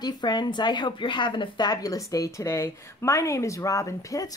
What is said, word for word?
Friends, I hope you're having a fabulous day today. My name is Robin Pitts.